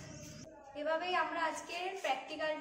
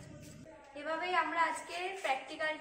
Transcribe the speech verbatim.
এভাবেই আমরা আজকে প্র্যাকটিক্যাল